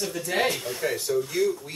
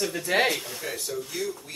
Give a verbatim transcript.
of the day. Okay, so you we